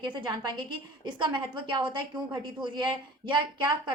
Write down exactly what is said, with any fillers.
कैसे जान पाएंगे कि इसका महत्व क्या होता है, क्यों घटित हो रही है या क्या